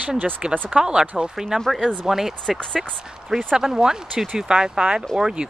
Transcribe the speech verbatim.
Just give us a call. Our toll-free number is one eight six six, three seven one, two two five five, or you